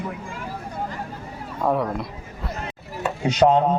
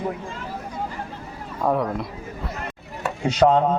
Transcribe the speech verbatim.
আর হবে না। কিষান